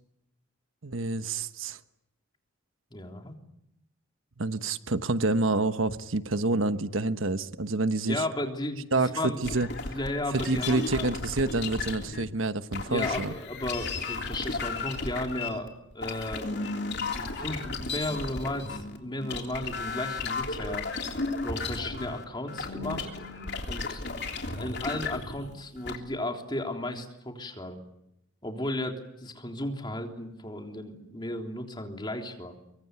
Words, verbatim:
ist, Ja. also das kommt ja immer auch auf die Person an, die dahinter ist. Also wenn die Ja, sich aber die, das stark für war, diese, ja, ja, für aber die die haben, Politik interessiert, dann wird sie natürlich mehr davon ja, vorgeschlagen. aber, aber du verstehst meinen Punkt, die haben ja ähm, mehrere Mal, mehrere Mal den gleichen Nutzer auf verschiedene Accounts gemacht und in allen Accounts wurde die AfD am meisten vorgeschlagen, obwohl ja das Konsumverhalten von den mehreren Nutzern gleich war.